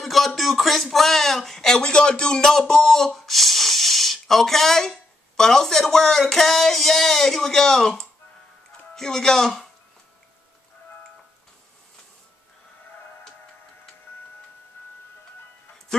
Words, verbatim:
We gonna do Chris Brown, and we gonna do No Bull. Shh, okay? But don't say the word, okay? Yeah, here we go. Here we go.